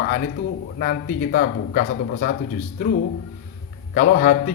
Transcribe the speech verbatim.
itu nanti kita buka satu persatu, justru kalau hati